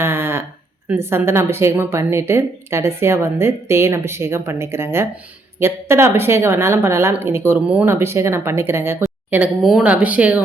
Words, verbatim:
அந்த சந்தன அபிஷேகமும் பண்ணிவிட்டு கடைசியாக வந்து தேன் அபிஷேகம் பண்ணிக்கிறேங்க. எத்தனை அபிஷேகம் வேணாலும் பண்ணலாம். இன்றைக்கி ஒரு மூணு அபிஷேகம் நான் பண்ணிக்கிறேங்க. எனக்கு மூணு அபிஷேகம்